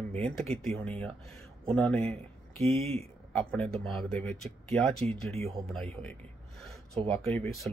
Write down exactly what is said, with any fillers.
ਮਿਹਨਤ ਕੀਤੀ ਹੋਣੀ ਆ, ਉਹਨਾਂ ਨੇ ਕੀ ਆਪਣੇ ਦਿਮਾਗ ਦੇ ਵਿੱਚ ਕਿਆ ਚੀਜ਼ ਜਿਹੜੀ ਉਹ ਬਣਾਈ ਹੋਏਗੀ। ਸੋ ਵਾਕਈ ਵੀ